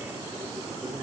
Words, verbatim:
(no speech)